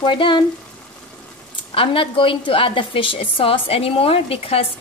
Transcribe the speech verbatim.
we're done. I'm not going to add the fish sauce anymore because